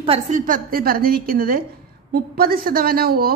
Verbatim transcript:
പരസ്യത്തിൽ പറഞ്ഞിരിക്കുന്നത് മുപ്പത് ശതമാനം ഓഫ്